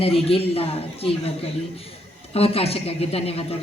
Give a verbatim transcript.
ಜನರಿಗೆಲ್ಲ ಜೀವಗಳಿಗೆ ಅವಕಾಶಕ್ಕಾಗಿ ಧನ್ಯವಾದಗಳು.